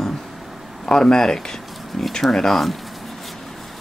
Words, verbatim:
uh, automatic when you turn it on.